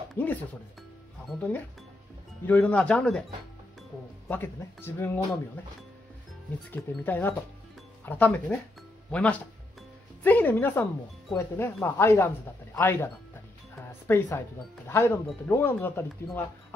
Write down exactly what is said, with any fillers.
いいんですよそれで。あ、本当にね、いろいろなジャンルでこう分けてね、自分好みをね見つけてみたいなと改めてね思いました。ぜひね皆さんもこうやってね、まあ、アイランズだったりアイラだったりスペースサイドだったりハイランドだったりローランドだったりっていうのが